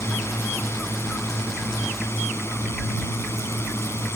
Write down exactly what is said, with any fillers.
(no speech)